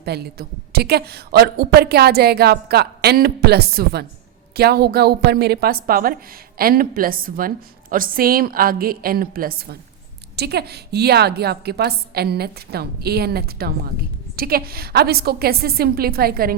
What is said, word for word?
पहले तो, ठीक है। और ऊपर क्या आ जाएगा आपका n प्लस वन, क्या होगा ऊपर मेरे पास पावर n प्लस वन और सेम आगे n प्लस वन, ठीक है। ये आ गया आपके पास nth term, a nth term आ गई, ठीक है। अब इसको कैसे सिंप्लीफाई करेंगे?